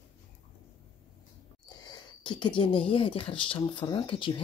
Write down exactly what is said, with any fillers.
كي كديالنا هي هذه خرجتها من الفران كتجيبها